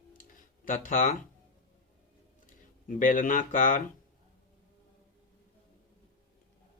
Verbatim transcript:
तथा बेलनाकार